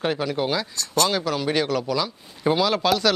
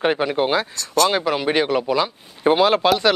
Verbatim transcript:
Subscribe பண்ணிக்கோங்க. வாங்க இப்போ நம்ம வீடியோக்குள்ளே போகலாம். இப்போ முதல்ல பல்சர்